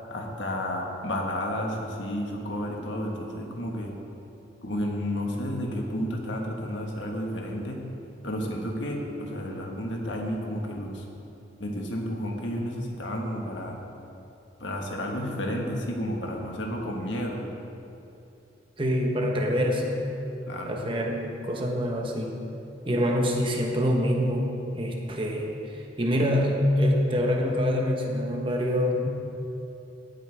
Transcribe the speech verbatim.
hasta baladas así, socorro y todo. Entonces como que, como que no sé desde qué punto estaban tratando de hacer algo diferente, pero siento que, o sea, el álbum de Tiny como que los, les dio ese empujón que ellos necesitaban como para, para hacer algo diferente, así como para no hacerlo con miedo. Sí, para atreverse a Claro. hacer cosas nuevas, sí. Y hermano, sí, siempre lo mismo. Este, y mira, este, ahora que me acabas de mencionar varios